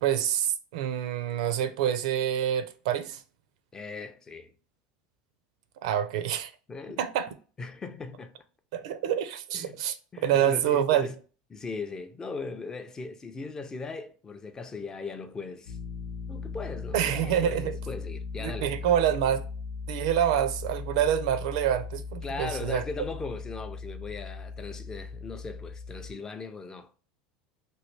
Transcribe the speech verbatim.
Pues, mm, no sé, puede ser París. Eh, sí. Ah, ok. Eh. Bueno, no, Es, estuvo es, es- fácil. sí, sí. No, eh, eh, si, si, si es la ciudad, por si acaso ya, ya no puedes. Aunque puedes, ¿no? Sí, puedes, puedes seguir. Ya, Sí, dale. dije como las más, dije la más, alguna de las más relevantes porque pues, Claro, o o sea, es sea, que tampoco, si no, pues si me voy a, Trans- eh, no sé, pues Transilvania, pues no.